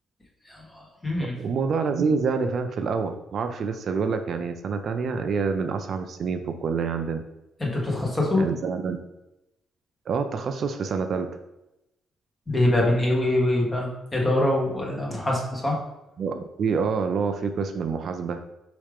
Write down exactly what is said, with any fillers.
إمم. والموضوع لذيذ يعني فاهم في الأول، ما أعرفش لسه بيقول لك يعني سنة تانية هي من أصعب السنين في الكلية عندنا. أنتم بتتخصصوا؟ يعني سنة تالتة آه التخصص في سنة تالتة. بيبقى بين إيه وإيه وإيه بقى؟ إدارة والّا محاسبة صح؟ هو في آه اللي هو في قسم المحاسبة